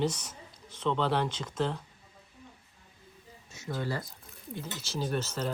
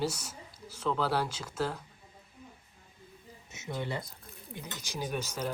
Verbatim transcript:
Biz sobadan çıktı. Şöyle bir de içini gösterelim.